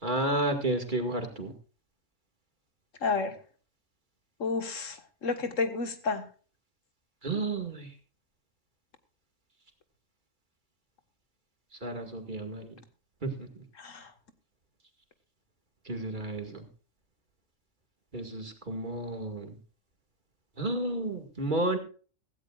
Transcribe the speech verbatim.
Ah, tienes que dibujar tú. A ver. Uf, lo que te gusta. Ay, Sara Sofía María. ¿Qué será eso? Eso es como... ¡Ah! Mon.